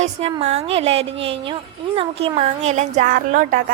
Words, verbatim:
ഞാൻ മാങ്ങയെല്ലാം അരിഞ്ഞു കഴിഞ്ഞു. ഇനി നമുക്ക് ഈ മാങ്ങയെല്ലാം ജാറിലോട്ടാക്കാം.